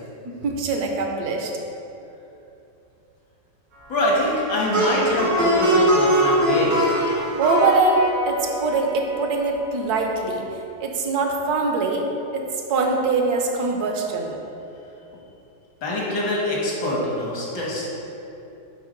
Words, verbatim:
Mission accomplished. Bro, I think I might have broken my leg. Over there, it's putting it putting it lightly. It's not fumbly, it's spontaneous combustion. Panic level expert knows this.